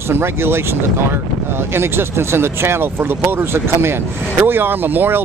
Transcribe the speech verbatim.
Some regulations that are uh, in existence in the channel for the boaters that come in. Here we are, Memorial